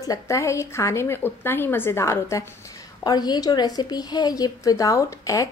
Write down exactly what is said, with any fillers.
लगता है ये खाने में उतना ही मज़ेदार होता है। और ये जो रेसिपी है ये विदाउट एग